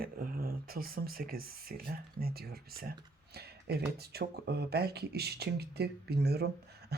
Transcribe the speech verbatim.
Tılsım sekizisiyle ne diyor bize? Evet, çok belki iş için gitti, bilmiyorum.